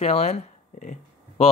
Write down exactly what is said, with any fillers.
Dylan.